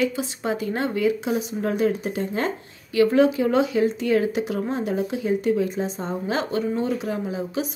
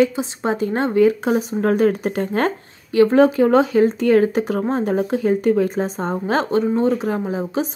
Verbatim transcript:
Breakfast பார்த்தீங்கன்னா வேர்க்கடலை சுண்டல் தான் எடுத்துட்டேங்க. எவ்வளோக்கு எவ்வளோ ஹெல்த்தியாக எடுத்துக்கிறோமோ அந்தளவுக்கு ஹெல்த்தி வெயிட் லாஸ் ஆகுங்க. ஒரு நூறு கிராம் அளவுக்கு